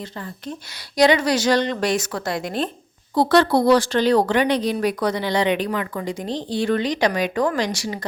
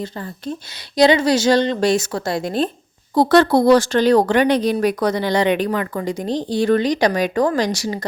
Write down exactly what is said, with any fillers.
ನೀರು ಹಾಕಿ ಎರಡು ವಿಷಲ್ ಬೇಯಿಸ್ಕೊತಾ ಇದ್ದೀನಿ. ಕುಕ್ಕರ್ ಕೂಗೋಷ್ಟರಲ್ಲಿ ಒಗ್ಗರಣೆಗೆ ಏನು ಬೇಕೋ ಅದನ್ನೆಲ್ಲ ರೆಡಿ ಮಾಡ್ಕೊಂಡಿದ್ದೀನಿ. ಈರುಳ್ಳಿ, ಟೊಮೆಟೊ, ಮೆಣಸಿನ್ಕಾಯಿ